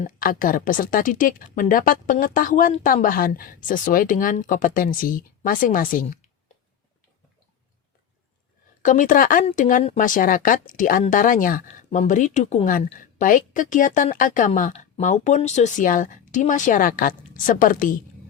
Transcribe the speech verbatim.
agar peserta didik mendapat pengetahuan tambahan sesuai dengan kompetensi masing-masing. Kemitraan dengan masyarakat diantaranya memberi dukungan baik kegiatan agama maupun sosial di masyarakat seperti